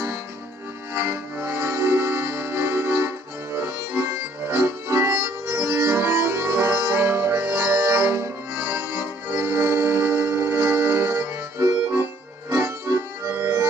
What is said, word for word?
(no speech)